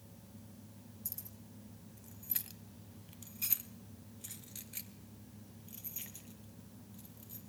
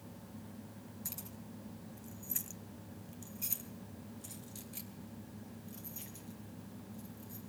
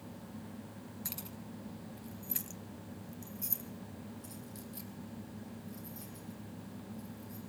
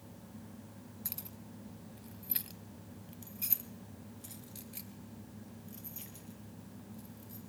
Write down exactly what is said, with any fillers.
(no speech)